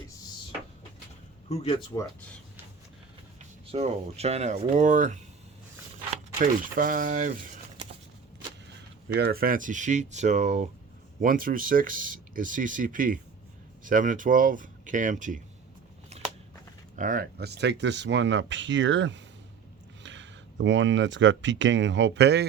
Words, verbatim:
Who gets what? So, China at War, page five. We got our fancy sheet. So, one through six is C C P, seven to twelve, K M T. All right, let's take this one up here. The one that's got Peking Hopei.